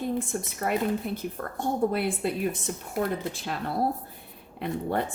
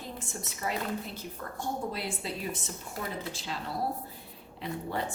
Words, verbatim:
subscribing. Thank you for all the ways that you have supported the channel. And let's